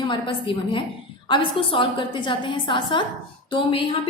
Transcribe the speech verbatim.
हमारे पास गिवन है। अब इसको सॉल्व करते जाते हैं साथ साथ। तो मैं यहाँ पे